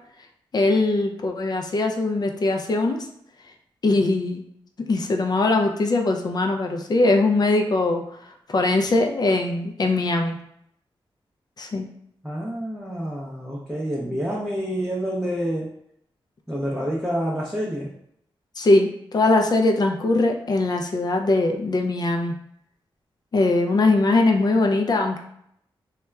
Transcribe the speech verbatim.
Él pues hacía sus investigaciones y, y se tomaba la justicia por su mano, pero sí, es un médico forense en, en Miami. Sí. Ah, ok. En Miami es donde, donde radica la serie. Sí, toda la serie transcurre en la ciudad de, de Miami. Eh, unas imágenes muy bonitas, aunque